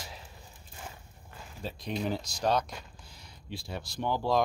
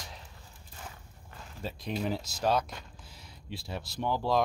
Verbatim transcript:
that came in its stock. Used to have a small block.